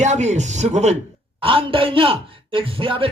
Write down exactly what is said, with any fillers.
እግዚአብሔር ስጎበኝ አንደኛ እግዚአብሔር